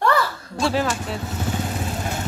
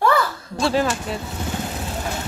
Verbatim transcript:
Oh, sapeva che